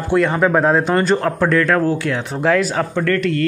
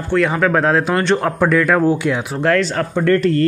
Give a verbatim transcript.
आपको यहाँ पे बता देता हूँ जो अपडेट है वो क्या है। तो गाइज अपडेट ये